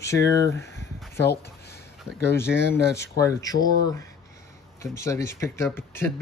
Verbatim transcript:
sheer felt that goes in. That's quite a chore. Tim said he's picked up a tidbit